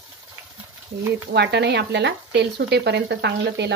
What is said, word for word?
हे वाटणही आपल्याला तेल सुटेपर्यंत चांगलं तेल